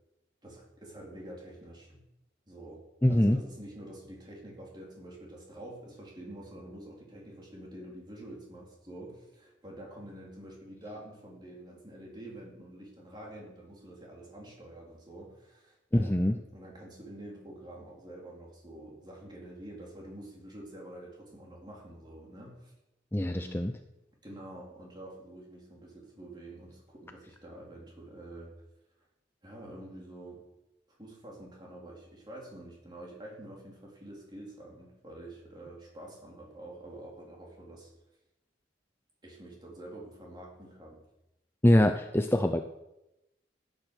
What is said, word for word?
Das ist halt mega technisch. So. Also das Mhm. ist nicht nur, dass du die Technik, auf der zum Beispiel das drauf ist, verstehen musst, sondern du musst auch die Technik verstehen, mit der du die Visuals machst. So. Weil da kommen dann zum Beispiel die Daten von den ganzen L E D-Wänden und Lichtern rein und dann musst du das ja alles ansteuern und so. Mhm. Und dann kannst du in dem Programm auch selber noch so Sachen generieren, das, weil du musst die Visuals selber dann ja trotzdem auch noch machen. So, ne? Ja, das stimmt. Genau, und da versuche ich mich so ein bisschen zu bewegen und zu gucken, dass ich da eventuell ja, irgendwie so Fuß fassen kann, aber ich, ich weiß noch nicht genau. Ich eigne mir auf jeden Fall viele Skills an, weil ich äh, Spaß dran habe auch, aber auch in der Hoffnung, dass ich mich dort selber gut vermarkten kann. Ja, ist doch aber